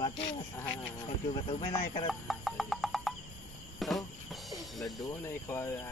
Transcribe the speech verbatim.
Coba tahu main naik karat. Oh, ada dua naik kuala.